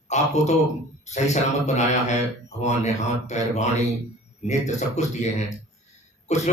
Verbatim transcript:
आपको तो सही सलामत बनाया है भगवान ने, हाथ पैर वाणी नेत्र सब कुछ दिए हैं। कुछ लोग